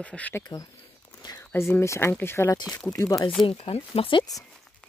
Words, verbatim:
verstecke. Weil sie mich eigentlich relativ gut überall sehen kann. Mach Sitz.